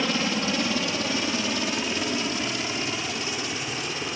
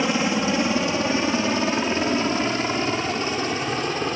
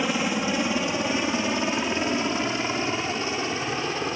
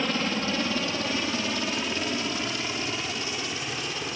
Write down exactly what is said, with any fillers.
(no speech)